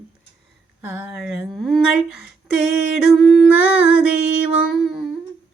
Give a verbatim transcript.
ആഴങ്ങൾ തേടുന്ന ദൈവം